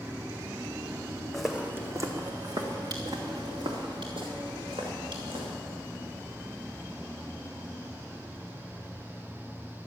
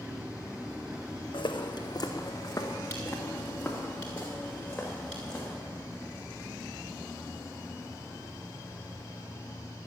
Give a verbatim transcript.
(no speech)